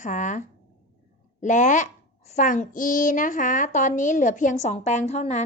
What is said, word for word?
คะและฝั่ง E นะคะตอนนี้เหลือเพียงสองแปลงเท่านั้น